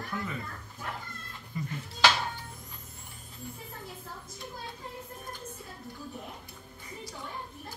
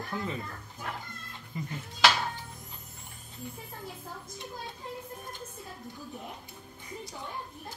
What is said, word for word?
황금이다. 이 세상에서 최고의 캘리스 카투스가 누구게? 그 너야 네가